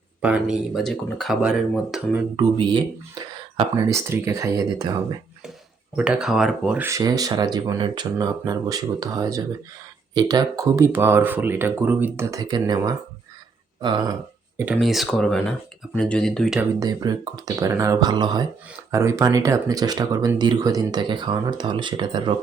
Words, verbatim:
পানি বা যে কোনো খাবারের মাধ্যমে ডুবিয়ে আপনার স্ত্রীকে খাইয়ে দিতে হবে। ওটা খাওয়ার পর সে সারা জীবনের জন্য আপনার বশীভূত হয়ে যাবে। এটা খুবই পাওয়ারফুল, এটা গুরুবিদ্যা থেকে নেওয়া, এটা মিস করবে না। আপনি যদি দুইটা বিদ্যায় প্রয়োগ করতে পারেন আরও ভালো হয়। আর ওই পানিটা আপনি চেষ্টা করবেন দীর্ঘদিন থেকে খাওয়ানোর, তাহলে সেটা তার রোগ